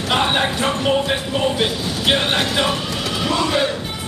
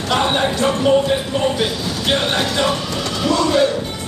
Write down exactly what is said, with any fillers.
I like to move it, move it. You like to move it.